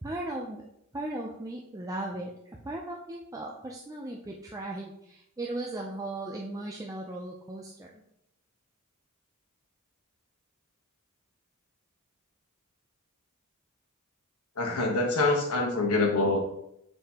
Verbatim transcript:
Part of part of me love it. A part of me felt personally betrayed. It was a whole emotional roller coaster. That sounds unforgettable.